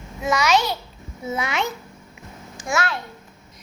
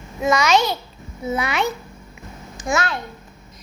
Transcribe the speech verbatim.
like like like